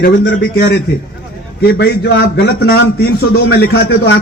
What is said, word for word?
रविंद्र भी कह रहे थे कि भाई जो आप गलत नाम तीन सौ दो में लिखाते तो